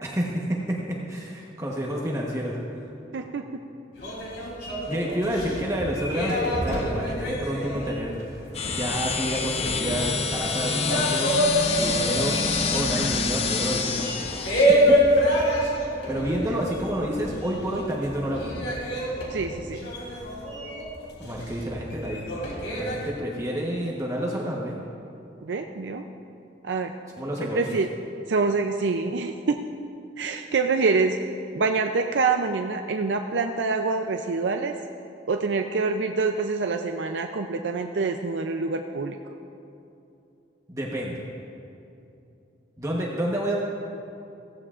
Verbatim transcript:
Consejos financieros. Yo iba a decir que la de los órganos, claro, bueno, de pronto uno tener ya así la construida de casas, dinero, cosas, millones, pero viéndolo así como lo dices, hoy por hoy también no la puedo. Sí, sí, sí. Como es que dice la gente, la gente prefiere donar los órganos, ¿ve? ¿Ve? ¿Vio? A ver. Somos los egoístas. Somos, sí. ¿Qué prefieres? ¿Bañarte cada mañana en una planta de aguas residuales o tener que dormir dos veces a la semana completamente desnudo en un lugar público? Depende. ¿Dónde, dónde voy a...?